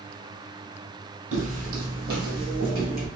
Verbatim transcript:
(no speech)